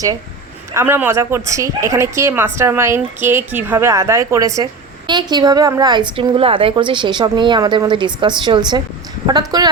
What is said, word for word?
যে আমরা মজা করছি এখানে কে মাস্টার মাইন্ড, কে কিভাবে আদায় করেছে, কে কিভাবে আমরা আইসক্রিমগুলো আদায় করেছি সেই সব নিয়ে আমাদের মধ্যে ডিসকাস চলছে। হঠাৎ করে